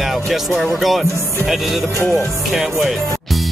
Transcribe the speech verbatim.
Now, guess where we're going? Headed to the pool. Can't wait.